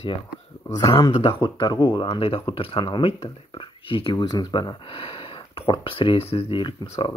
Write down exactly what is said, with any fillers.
заңды доходтар ғой, ол андай доходтар саналмайды, андай бір жеке өзіңіз бана тоқырып пісіресіз делік, мысалы